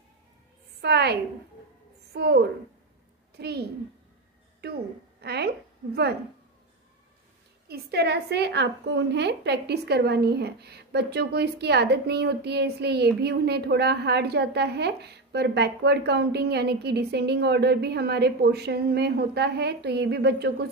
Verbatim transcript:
five, four, three, two and one। इस तरह से आपको उन्हें प्रैक्टिस करवानी है। बच्चों को इसकी आदत नहीं होती है, इसलिए ये भी उन्हें थोड़ा हार्ड जाता है, पर बैकवर्ड काउंटिंग यानी कि डिसेंडिंग ऑर्डर भी हमारे पोर्शन में होता है, तो ये भी बच्चों को